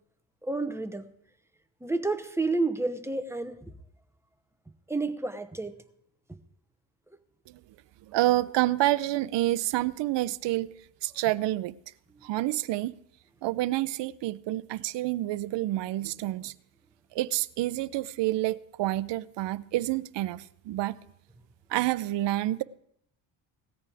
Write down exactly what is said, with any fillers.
own rhythm without feeling guilty and inadequate. Uh, comparison is something I still struggle with. Honestly, uh, when I see people achieving visible milestones, it's easy to feel like quieter path isn't enough. But I have learned